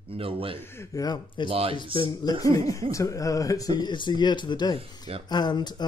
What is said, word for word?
No way. Yeah, it's, it's been literally to, uh, it's a it's a year to the day. Yeah, and. Uh,